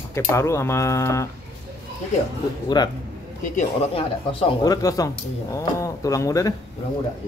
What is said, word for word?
Pakai paru sama kikil. Urat. Kikil, uratnya ada kosong. Urat kosong. Iya. Oh, tulang muda deh. Tulang muda.